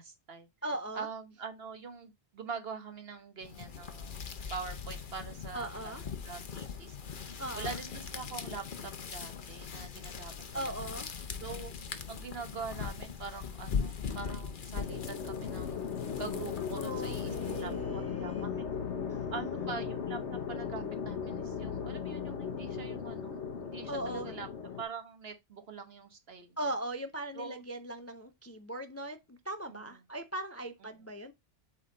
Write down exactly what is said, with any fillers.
Time. Oo. Um, ano yung gumagawa kami ng ganyan ng PowerPoint para sa Oo. sa thesis. Oo. Wala din kasi akong laptop dati na ginagamit ko. Oo. So, ang ginagawa namin parang ano, parang salitan kami ng kagrupo ko dun sa iisang laptop lang kami. Ano pa, yung laptop pa na gamit namin is yung, alam mo yun, yung hindi siya yung ano, hindi siya Oo. talaga laptop, parang netbook lang yung style niya. Oo, yung parang So nilagyan lang ng keyboard 'no, tama ba? mm, Ay parang iPad mm. ba yun?